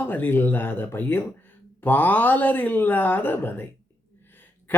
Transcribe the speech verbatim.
பாலர் இல்லாத பயிர், பாலர் இல்லாத மனை.